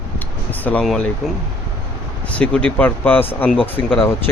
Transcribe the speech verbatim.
আসসালামু আলাইকুম। Security purpose unboxing করা হচ্ছে